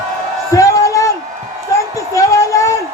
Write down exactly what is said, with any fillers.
Sevalal, Sant Sevalal